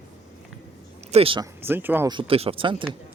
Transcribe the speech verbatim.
Тиша. Зверніть увагу, що тиша в центрі.